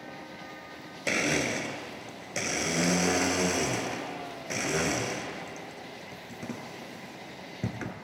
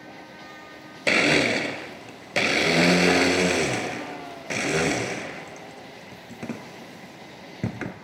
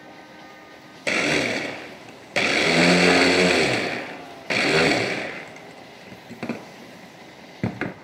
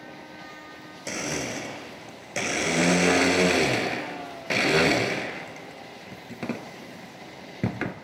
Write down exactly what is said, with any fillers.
(no speech)